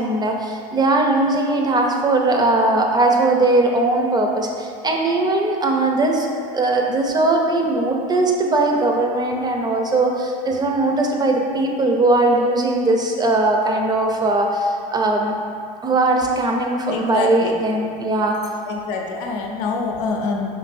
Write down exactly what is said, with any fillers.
and uh, they are using it as for uh, as for their own purpose. And even uh, this uh, this will be noticed by government, and also this will noticed by the people who are using this uh, kind of uh, um, who are scamming for by Exactly. them. Yeah. Exactly. And now, uh, um,